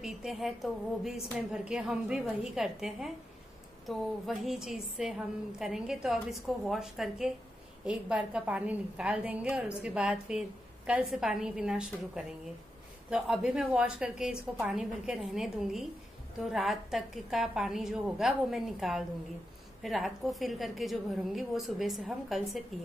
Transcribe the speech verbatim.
पीते हैं तो वो भी इसमें भर के हम भी वही करते हैं, तो वही चीज से हम करेंगे। तो अब इसको वॉश करके एक बार का पानी निकाल देंगे और उसके बाद फिर कल से पानी पीना शुरू करेंगे। तो अभी मैं वॉश करके इसको पानी भर के रहने दूंगी, तो रात तक का पानी जो होगा वो मैं निकाल दूंगी, फिर रात को फिल करके जो भरूंगी वो सुबह से हम कल से पिए।